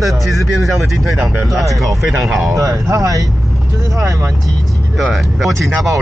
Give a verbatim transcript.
这其实变速箱的进退档的拉齿口非常好，对，它还就是它还蛮积极的。对，我请他帮我